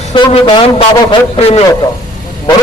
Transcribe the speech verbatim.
संविधान बाबासाहेब प्रेमी होता.